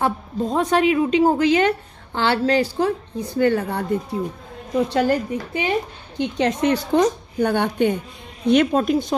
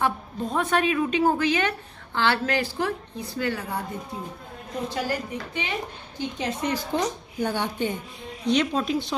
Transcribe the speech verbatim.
अब बहुत सारी रूटिंग हो गई है, आज मैं इसको इसमें लगा देती हूँ। तो चले देखते हैं कि कैसे इसको लगाते हैं। ये पॉटिंग